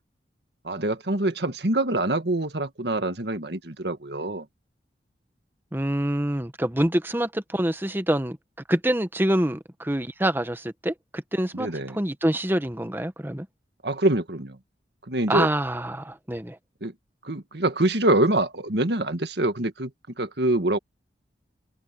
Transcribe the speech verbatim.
'아 내가 평소에 참 생각을 안 하고 살았구나.'라는 생각이 많이 들더라고요. 음. 그러니까 문득 스마트폰을 쓰시던 그 그때는 지금 그 이사 가셨을 때 그때는 네네. 스마트폰이 있던 시절인 건가요, 그러면? 아 그럼요, 그럼요. 근데 인제 아 네네. 그 그 그러니까 그 시절이 얼마 어 몇 년 안 됐어요. 근데 그 그러니까 그 뭐라